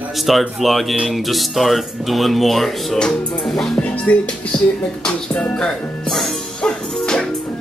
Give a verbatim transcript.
start vlogging, just start doing more. So.